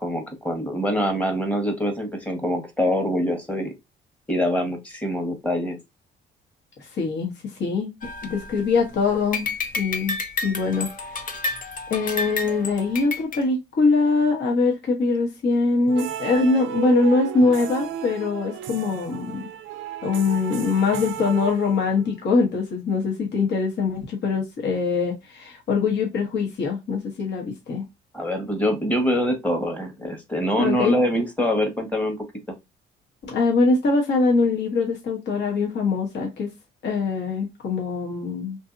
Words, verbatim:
como que cuando, bueno, al al menos yo tuve esa impresión como que estaba orgulloso y, y daba muchísimos detalles. Sí, sí, sí, describía todo y, y bueno. Eh, de ahí otra película, a ver qué vi recién. Eh, no, bueno, no es nueva, pero es como un, más de tono romántico, entonces no sé si te interesa mucho, pero es eh, Orgullo y Prejuicio, no sé si la viste. A ver, pues yo, yo veo de todo, ¿eh? Este, no, no la Ok. he visto, a ver, cuéntame un poquito. Ah, bueno, está basada en un libro de esta autora bien famosa, que es eh, como